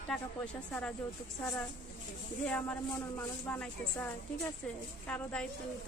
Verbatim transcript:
টাকা পয়সা ছাড়া, যৌতুক ছাড়া, যে আমার মনের মানুষ বানাইতে চায়, ঠিক আছে, কারো দায়িত্ব নিতে